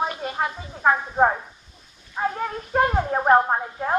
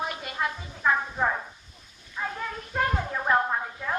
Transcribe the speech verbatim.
idea how things are going to grow. Uh, yeah, he's generally a well-managed girl.